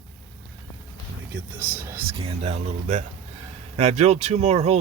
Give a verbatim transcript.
Let me get this scanned out a little bit. And I drilled two more holes